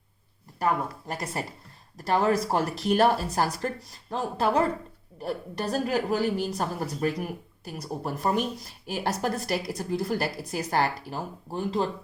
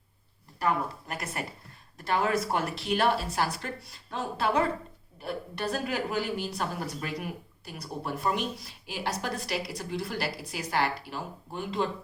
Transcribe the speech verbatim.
The tower, like I said, the tower is called the Kila in Sanskrit. Now, tower uh, doesn't re really mean something that's breaking things open. For me, as per this deck, it's a beautiful deck. It says that, you know, going to a